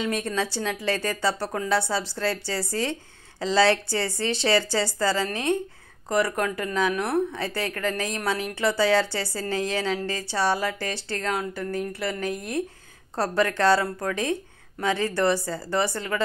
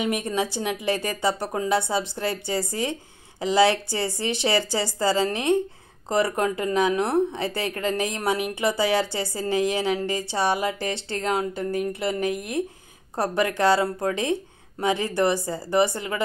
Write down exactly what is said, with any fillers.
మీకు నచ్చినట్లయితే తప్పకుండా సబ్స్క్రైబ్ చేసి లైక్ చేసి షేర్ చేస్తారని కోరుకుంటున్నాను. అయితే ఇక్కడ నెయ్యి మన ఇంట్లో తయారు చేసే నెయ్యేనండి, చాలా టేస్టీగా ఉంటుంది. ఇంట్లో నెయ్యి, కొబ్బరి కారం పొడి, మరి దోశ దోశలు కూడా